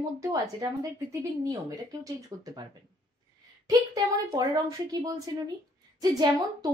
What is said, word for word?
মধ্যেও আছে, এটা আমাদের পৃথিবীর নিয়ম, এটা কেউ চেঞ্জ করতে পারবে না। ঠিক তেমনই পরের অংশে কি বলছেন উনি, যে যেমন